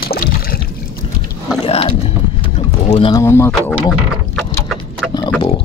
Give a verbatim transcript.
Ayan. Nabuho na naman mga kaulong. Nabuho.